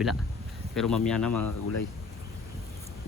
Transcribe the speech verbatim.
Bila. Pero mamaya na mga kagulay.